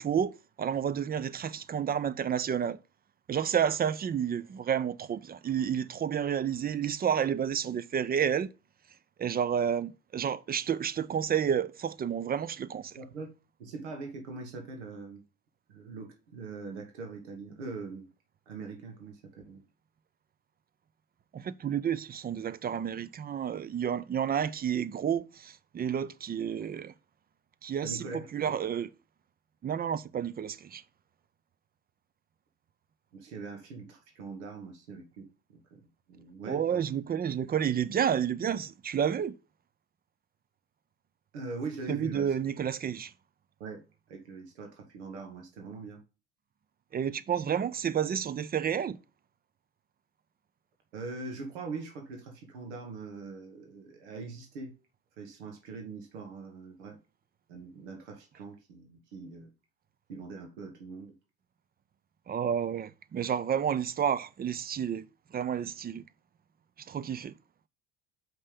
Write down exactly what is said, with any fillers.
faux, alors on va devenir des trafiquants d'armes internationales. Genre, c'est un, c'est un film, il est vraiment trop bien. Il, il est trop bien réalisé. L'histoire, elle est basée sur des faits réels. Et genre, euh, genre je te, je te le conseille euh, fortement. Vraiment, je te le conseille. Après, c'est pas avec, comment il s'appelle, euh, le- le- l'acteur italien, euh, américain, comment il s'appelle? En fait, tous les deux, ce sont des acteurs américains. Euh, Il y en, il y en a un qui est gros et l'autre qui est, qui est C'est pas assez Nicolas populaire. Cage. Euh, non, non, non, c'est pas Nicolas Cage. Parce qu'il y avait un film Trafiquant d'armes aussi avec lui. Donc, euh, ouais, Oh, ouais, enfin. je le connais, je le connais. Il est bien, il est bien. Tu l'as vu? Euh, oui, je l'avais Celui vu, ouais. de Nicolas Cage. Ouais, avec le- l'histoire de Trafiquant d'armes, ouais, c'était vraiment bien. Et tu penses vraiment que c'est basé sur des faits réels? Euh, je crois, oui, je crois que le trafiquant d'armes euh, a existé. Enfin, ils se sont inspirés d'une histoire euh, vraie, d'un d'un trafiquant qui, qui, euh, qui vendait un peu à tout le monde. Oh, ouais. Mais genre, vraiment, l'histoire, elle est stylée. Vraiment, elle est stylée. J'ai trop kiffé.